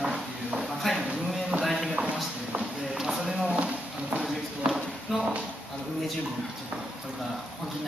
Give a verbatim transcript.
っていう、まあ、会の運営の代表をやってまして、でまあ、それのあのプロジェクトのあの運営準備にちょっとこれから本気になって